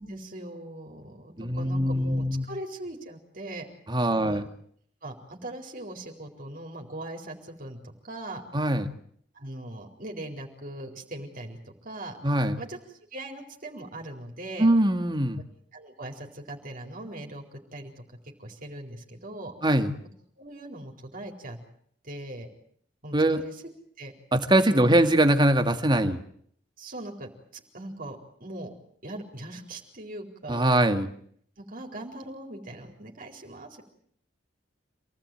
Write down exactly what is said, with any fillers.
ですよ。うーだか、なんかもうん。疲れすぎちゃって、もう、はい。あ、新しいお仕事の、ま、ご挨拶文とか、はい。あの、ね、連絡してみたりとか、はい。ま、ちょっと知り合いのつてもあるので、うんうん。あの、ご挨拶がてらのメール送ったりとか結構してるんですけど、はい。なんかそういうのも途絶えちゃって、もう疲え、れすぎてあ、疲れすぎてお返事がなかなか出せない。そう、なんか、つなんかもう、やるやる気っていうか、はい。なんか、あ、頑張ろうみたいな、お願いします